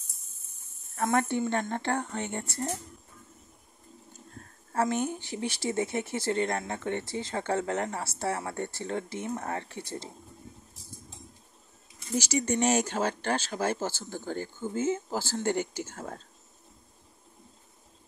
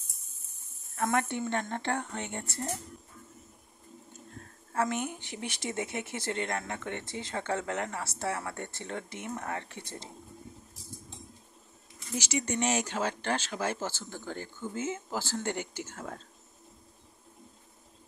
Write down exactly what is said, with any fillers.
আমার ডিম রান্নাটা হয়ে গেছে। আমি বৃষ্টি দেখে খিচুড়ি রান্না করেছি। সকালবেলা নাস্তায় আমাদের ছিল ডিম আর খিচুড়ি। বৃষ্টির দিনে এই খাবারটা সবাই পছন্দ করে, খুবই পছন্দের একটি খাবার।